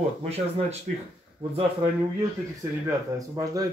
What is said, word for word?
Вот, мы сейчас, значит, их, вот завтра они уедут, эти все ребята, освобождают.